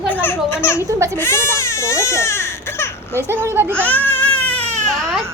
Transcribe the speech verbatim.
રોવાનું રોવાનું નહીં કીધું પછી બેસે બેટા રોવે છે બેસે થોડી વાર દીકરા